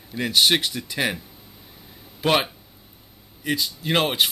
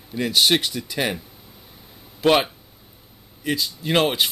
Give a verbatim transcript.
and then six to ten. But it's, you know, it's